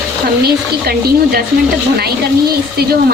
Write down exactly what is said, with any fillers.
हमने इसकी कंटिन्यू दस मिनट तक भुनाई करनी है। इससे जो